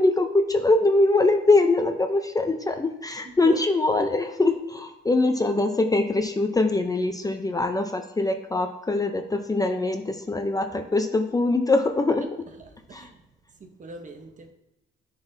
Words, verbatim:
L'unico cucciolo non mi vuole bene, l'abbiamo scelta, non ci vuole. E invece adesso che è cresciuta viene lì sul divano a farsi le coccole, ho detto finalmente sono arrivata a questo punto. Sicuramente.